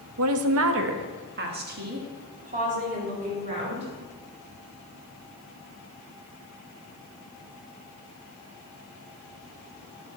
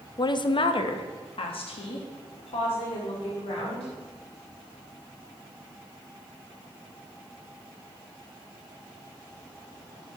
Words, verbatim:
"What is the matter?" asked he, pausing and looking round.